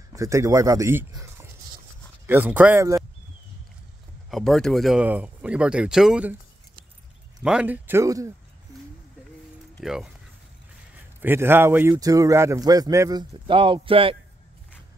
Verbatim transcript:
So take the wife out to eat. There's some crab left. Her birthday was, uh, when your birthday was Tuesday? Monday? Tuesday? Tuesday. Yo. We hit the highway, YouTube, right to West Memphis, the dog track.